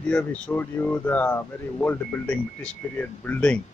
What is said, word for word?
Here we showed you the very old building, British period building.